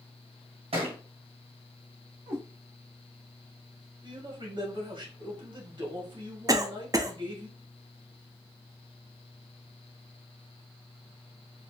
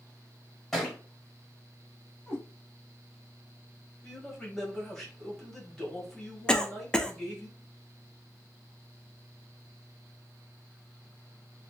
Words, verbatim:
Do you not remember how she opened the door for you one night and gave you